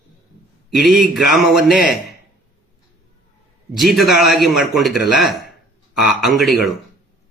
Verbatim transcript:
ಇಡೀ ಗ್ರಾಮವನ್ನೇ ಜೀತದಾಳಾಗಿ ಮಾಡಿಕೊಂಡಿದ್ರಲ್ಲ ಆ ಅಂಗಡಿಗಳು,